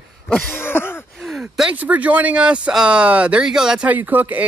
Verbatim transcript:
Thanks for joining us. Uh, there you go. That's how you cook a